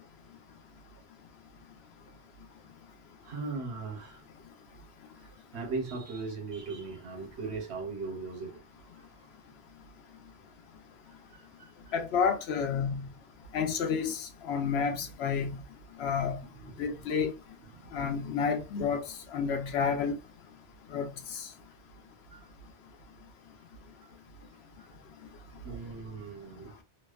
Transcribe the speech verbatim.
Mapping software is new to me. I'm curious how you use it. I plot uh, and studies on maps by uh, Ridley and night roads under travel routes. Hmm.